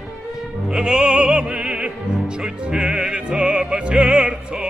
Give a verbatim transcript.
Amami, чуть делится по сердцу,